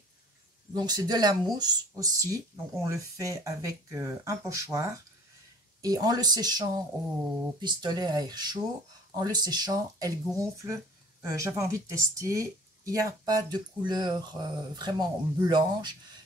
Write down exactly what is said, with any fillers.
Donc c'est de la mousse aussi, donc on le fait avec euh, un pochoir et en le séchant au pistolet à air chaud, en le séchant, elle gonfle. Euh, j'avais envie de tester, il n'y a pas de couleur euh, vraiment blanche,